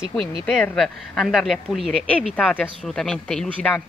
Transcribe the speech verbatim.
Quindi per andarli a pulire evitate assolutamente i lucidanti